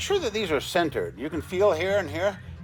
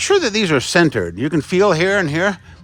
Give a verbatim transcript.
Sure that these are centered. You can feel here and here.